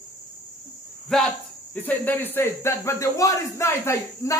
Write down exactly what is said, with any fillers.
That, he said, then he said that, but the word is nigh,